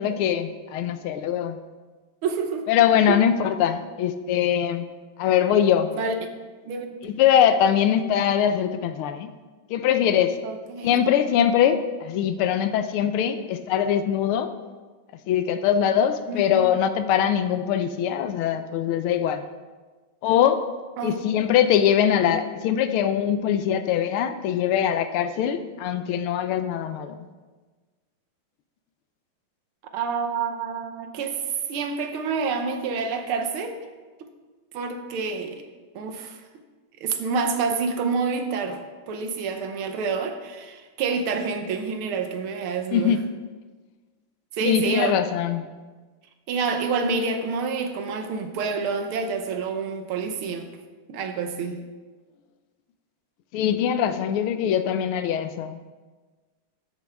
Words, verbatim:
lo que, ay, no sé, luego. Pero bueno, no importa. Este, a ver, voy yo. Vale, dime. Este también está de hacerte pensar, ¿eh? ¿Qué prefieres? Ok. Siempre, siempre, así, pero neta, siempre estar desnudo, así de que a todos lados, pero no te para ningún policía, o sea, pues les da igual. O que Ok. siempre te lleven a la, siempre que un policía te vea, te lleve a la cárcel, aunque no hagas nada malo. Ah, que siempre que me vea me lleve a la cárcel, porque uf, es más fácil como evitar policías a mi alrededor que evitar gente en general que me vea desnuda. Sí, Sí, sí, tienes o- razón. igual, igual me iría como a vivir como a algún pueblo donde haya solo un policía, algo así. Sí, tienes razón. Yo creo que yo también haría eso.